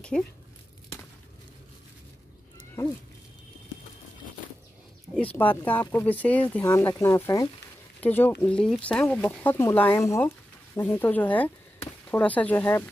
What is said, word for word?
देखिए, है ना। इस बात का आपको विशेष ध्यान रखना है फ्रेंड कि जो लीव्स हैं वो बहुत मुलायम हो, नहीं तो जो है थोड़ा सा जो है